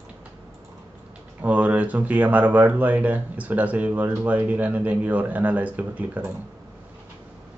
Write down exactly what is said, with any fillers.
और चूंकि हमारा वर्ल्ड वाइड है, इस वजह से वर्ल्ड वाइड ही रहने देंगे और एनालाइज के ऊपर क्लिक करेंगे।